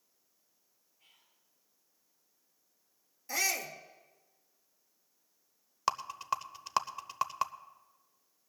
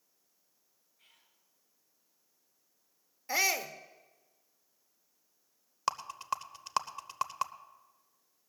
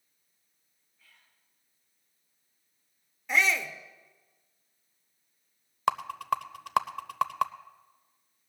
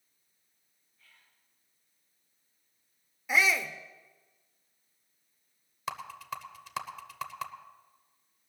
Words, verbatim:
Hey!